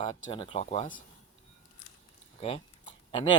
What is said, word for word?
uh, turn it clockwise. Okay, and then